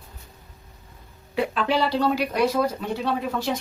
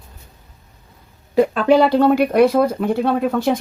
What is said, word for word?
ते आपल्याला trigonometric ratios म्हणजे ट्रिग्नोमेट्रिक फंक्शन्स